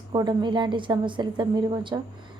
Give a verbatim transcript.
తీసుకోవడం, ఇలాంటి సమస్యలతో మీరు కొంచెం